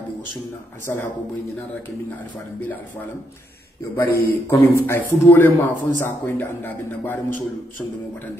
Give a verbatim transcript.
bo sunna al salaha ko boy ni nara ke minna alfalam bila alfalam yo bari comme ay football ma fon sa ko inda anda binda bare musol sondo mo batande